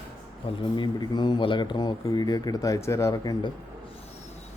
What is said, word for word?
പലരും മീൻ പിടിക്കുന്നതും വല കെട്ടണതും ഒക്കെ വീഡിയോ ഒക്കെ എടുത്ത് അയച്ചു തരാറൊക്കെ ഉണ്ട്.